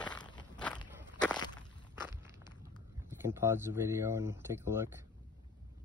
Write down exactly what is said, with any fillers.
You can pause the video and take a look.